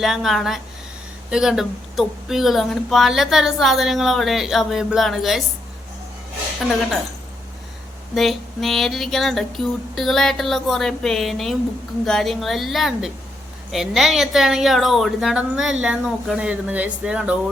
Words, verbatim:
എല്ലാം കാണാൻ ഇത് കണ്ട് തൊപ്പികൾ അങ്ങനെ പലതരം സാധനങ്ങൾ അവിടെ അവൈലബിൾ ആണ് ഗൈസ്. കണ്ടോ കണ്ടോ ദേ നേരിരിക്കുന്നുണ്ട്. ക്യൂട്ടുകളായിട്ടുള്ള കുറേ പേനയും ബുക്കും കാര്യങ്ങളും എല്ലാം ഉണ്ട്. എൻ്റെ അനിയത്താണെങ്കിൽ അവിടെ ഓടി നടന്ന് എല്ലാം നോക്കണമായിരുന്നു ഗൈസ്. ദേ കണ്ടോ